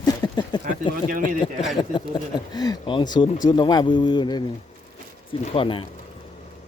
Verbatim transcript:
หาซื้อของเจ้ามีเลยแต่ใครไปซื้อซูนย์เลยนะของซูนย์ซูนย์ออกมาบื้อๆเลยนี่สิ้นข้อหนา